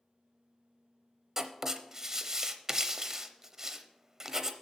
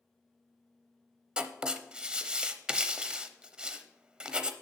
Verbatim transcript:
(no speech)